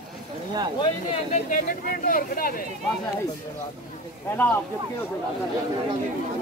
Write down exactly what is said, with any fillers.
पहला आप जित के